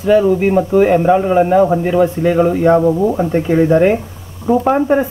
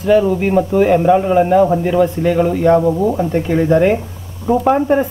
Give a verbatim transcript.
Ruby ಮತ್ತು ಎಮರಾಲ್ಡ್ಗಳನ್ನು ಹೊಂದಿರುವ ಶಿಲೆಗಳು ಯಾವುವು ಅಂತ ಕೇಳಿದ್ದಾರೆ. ರೂಪಾಂತರ